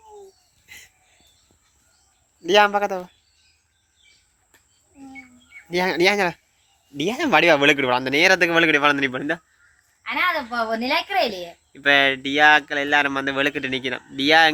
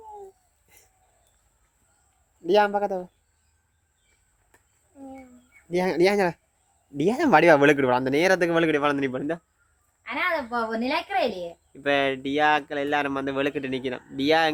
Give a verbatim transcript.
Dia apa kata? Dia dia aja lah. Dia yang badi boleh kerja. Anda ni era tu boleh kerja. Anda ni pernah? Ana ada apa? Nilai kerja ni. Ipa dia kalau எல்லாரும் வந்து boleh kerja ni kira. Dia